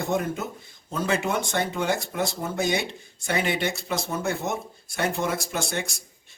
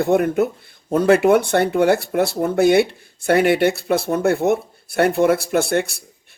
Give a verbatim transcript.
four into one by twelve sin twelve x plus one by eight sin eight x plus one by four sin four x plus x